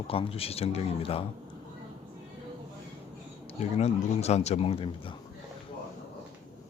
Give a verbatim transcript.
광주시 전경입니다. 여기는 무등산 전망대입니다.